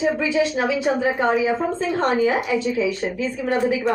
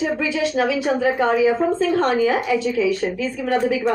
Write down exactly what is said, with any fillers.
Brijesh Navin Chandra Karia from Singhania Education. Please give another big round.